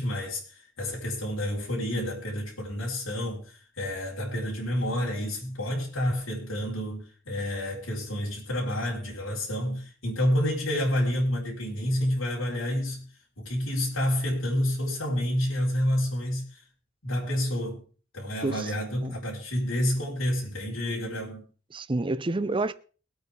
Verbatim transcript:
mas essa questão da euforia, da perda de coordenação, é, da perda de memória, isso pode estar afetando é, questões de trabalho, de relação. Então, quando a gente avalia uma dependência, a gente vai avaliar isso. O que que isso está afetando socialmente as relações da pessoa. Então, é Eu, avaliado a partir desse contexto, entende, Gabriel? sim, eu tive, eu acho